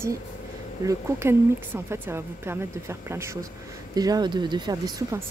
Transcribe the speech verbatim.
Le cook and mix, en fait, ça va vous permettre de faire plein de choses. Déjà de, de faire des soupes, hein,